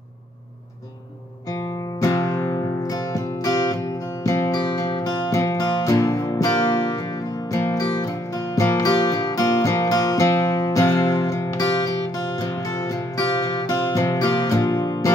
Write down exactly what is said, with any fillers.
(no speech)